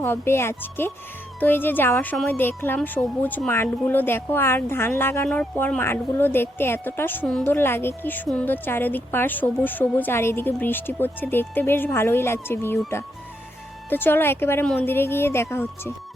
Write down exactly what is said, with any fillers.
হবে আজকে। তো এই যে যাওয়ার সময় দেখলাম সবুজ মাঠগুলো দেখো, আর ধান লাগানোর পর মাঠগুলো দেখতে এতটা সুন্দর লাগে, কি সুন্দর চারিদিক পাশ সবুজ সবুজ, আর এদিকে বৃষ্টি পড়ছে, দেখতে বেশ ভালোই লাগছে ভিউটা। তো চলো একেবারে মন্দিরে গিয়ে দেখা হচ্ছে।